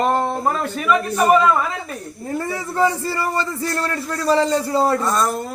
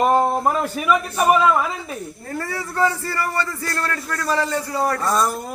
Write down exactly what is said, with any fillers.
మనం సీనో కింద పోదాం అనండి. నిన్ను చూసుకొని సీనో పోతే సీను విడిచిపెట్టి మనల్ని లేచుడు.